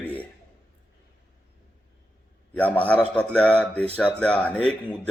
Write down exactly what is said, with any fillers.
या महाराष्ट्रातल्या देशातल्या अनेक मुद्दे